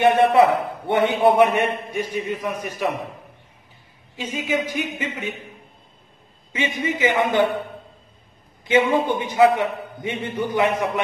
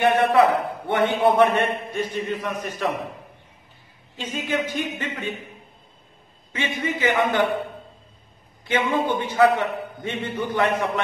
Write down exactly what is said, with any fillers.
किया जाता है वही ओवरहेड डिस्ट्रीब्यूशन सिस्टम है। इसी के ठीक विपरीत पृथ्वी के अंदर केबलों को बिछाकर भी विद्युत लाइन सप्लाई